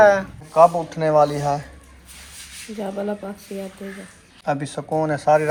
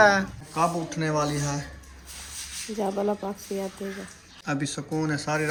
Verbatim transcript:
कब उठने वाली है? जा वाला पक्षी आते हैं। अभी सुकून है सारी